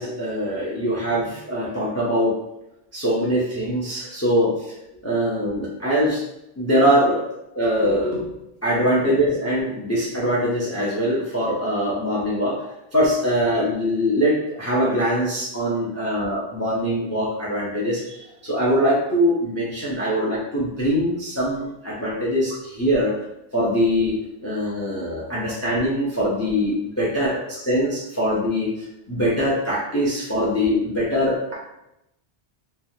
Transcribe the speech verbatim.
uh, you have uh, talked about so many things. So, um, as there are uh, advantages and disadvantages as well for uh, morning walk. First, uh, let have a glance on uh, morning walk advantages. So, I would like to mention, I would like to bring some advantages here for the uh, understanding, for the better sense, for the better practice, for the better